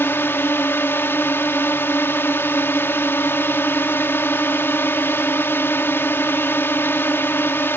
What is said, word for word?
(no speech)